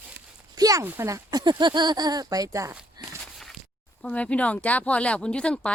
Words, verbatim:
เพียงพะนะ ไปจ้าพ่อแม่พี่น้องจ้าพอแล้วพุ่นอยู่ทั้งปลา